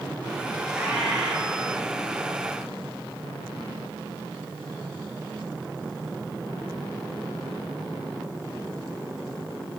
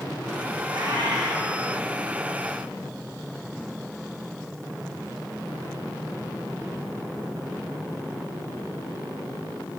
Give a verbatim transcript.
(no speech)